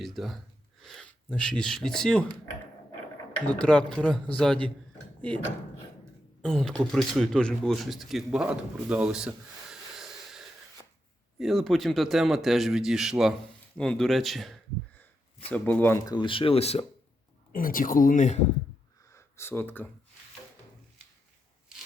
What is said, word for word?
Да. На шість шліців до трактора ззаді. І от працює, теж було щось таких багато, продалося. І, але потім та тема теж відійшла. О, до речі, ця болванка лишилася на ті колуни, сотка.